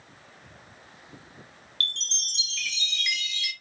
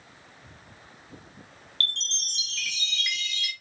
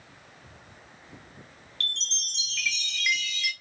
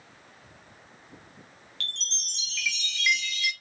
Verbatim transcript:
(no speech)